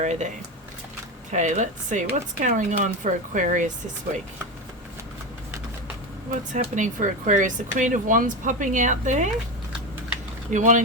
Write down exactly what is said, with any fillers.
Are they? Okay, let's see what's going on for Aquarius this week. What's happening for Aquarius? The Queen of Wands popping out there. You're wanting